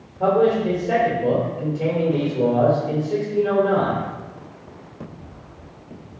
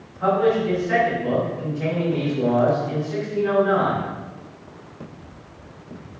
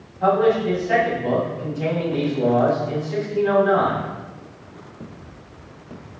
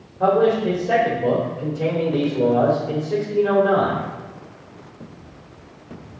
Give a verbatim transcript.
published his second book containing these laws in sixteen oh nine.